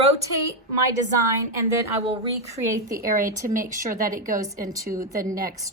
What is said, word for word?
rotate my design, and then I will recreate the area to make sure that it goes into the next